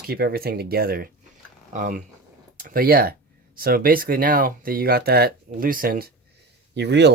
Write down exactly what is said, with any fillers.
keep everything together. Um, but yeah, so basically now that you got that loosened, you realize